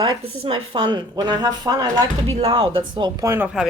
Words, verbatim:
Like, this is my fun. When I have fun, I like to be loud. That's the whole point of having